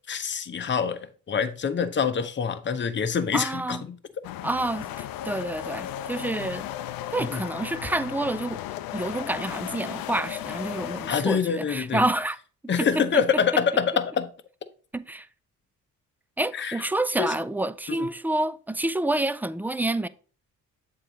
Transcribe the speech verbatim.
喜好诶，我还真的照着画，但是也是没成啊功。啊，对对对，就是对，可能是看多了就有种感觉，好像自己演的画似的，然后就有那种啊，对对错觉，对对对。然后哎，我说起来，我听说，呃其实我也很多年没